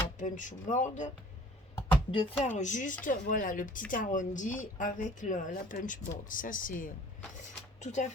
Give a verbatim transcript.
à punchboard, de faire juste, voilà, le petit arrondi avec le, la punchboard. Ça, c'est tout à fait